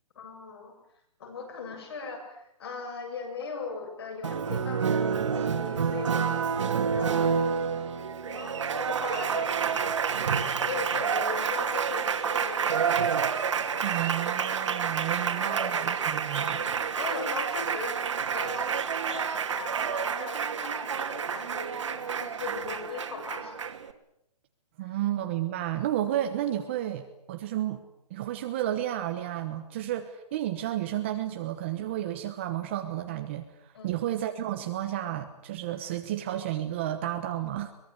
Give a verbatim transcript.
哦，呃我可能是呃也没有呃有这么大的经历，嗯，我明白。那我会，那你会，我就是你会去为了恋爱而恋爱吗？就是因为你知道，女生单身久了，可能就会有一些荷尔蒙上头的感觉。你嗯。会在这种情况下，就是随机挑选一个搭档吗？